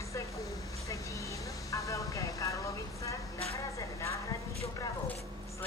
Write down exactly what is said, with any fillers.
úseku Vsetín a Velké Karlovice nahrazen náhradní dopravou.